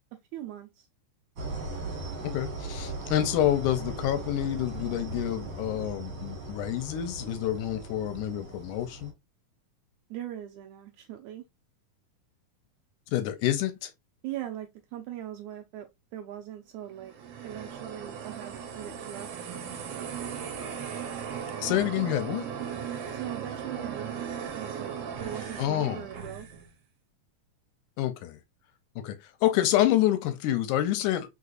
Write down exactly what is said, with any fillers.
A few months. Okay. And so, does the company do, do they give um, raises? Is there room for maybe a promotion? There isn't actually. That there isn't. Yeah, like the company I was with, it, there wasn't. So like, eventually, I had le- left. Say it again. You had what? So eventually, I left because like it wasn't paying Oh, very well. okay. Okay. Okay. So I'm a little confused. Are you saying